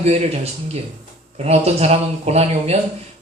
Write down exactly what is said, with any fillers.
교회를 잘 섬겨요. 그러나 어떤 사람은 고난이 오면